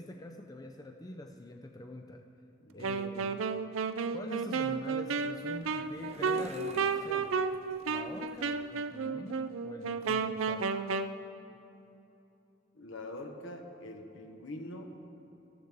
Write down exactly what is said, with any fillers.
En este caso te voy a hacer a ti la siguiente pregunta. Eh, ¿Cuál de estos animales es un depredador? ¿La orca, el pingüino